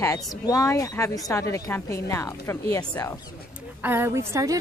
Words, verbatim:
Why have you started a campaign now from E S L? Uh, we've started